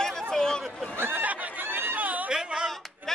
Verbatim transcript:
Give it to him.